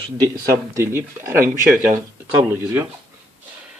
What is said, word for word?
Sabit deleyip herhangi bir şey yok yani kablo giriyor.